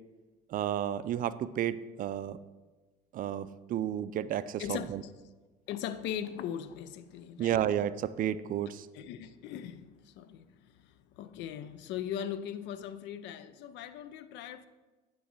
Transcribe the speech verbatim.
Uh, you have to pay uh, uh, to get access It's of a them. it's a paid course basically, right? Yeah, yeah, it's a paid course. Sorry. Okay, so you are looking for some free trial. So why don't you try